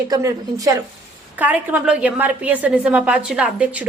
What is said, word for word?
నిర్వహించారు. కార్యక్రమంలో ఎంఆర్పీఎస్ నిజామాబాద్ జిల్లా అధ్యక్షుడు